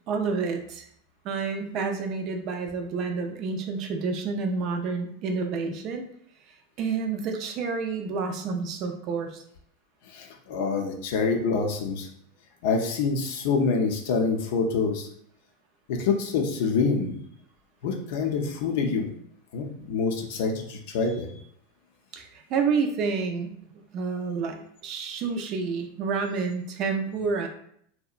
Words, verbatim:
All of it. I'm fascinated by the blend of ancient tradition and modern innovation, and the cherry blossoms, of course. Oh, the cherry blossoms. I've seen so many stunning photos. It looks so serene. What kind of food are you uh, most excited to try there? Everything uh, like sushi, ramen, tempura.